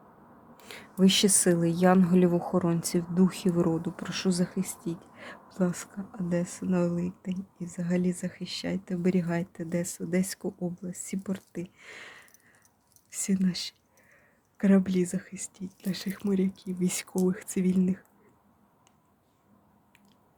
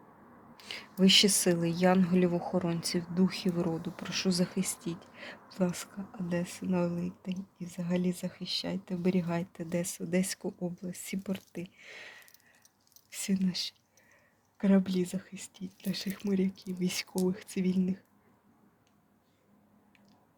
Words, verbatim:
Вищі сили, янголів-охоронців, духів роду, прошу захистіть, будь ласка, Одесу на Великдень. І взагалі захищайте, оберігайте Одесу, Одеську область, всі порти, всі наші кораблі захистіть, наших моряків, військових, цивільних.